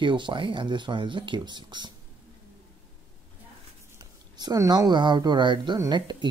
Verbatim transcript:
Q five, and this one is the Q six. So now we have to write the net